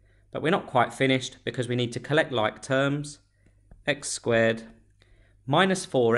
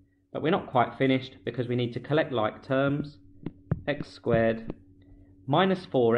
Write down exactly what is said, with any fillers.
But we're not quite finished because we need to collect like terms. X squared minus four